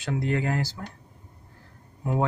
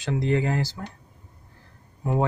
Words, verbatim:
दिए गए हैं इसमें। मोबाइल